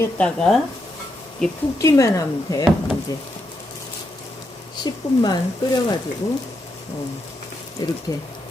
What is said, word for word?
여기다가 이렇게 붓기만 하면 돼요. 이제 십 분만 끓여가지고 어, 이렇게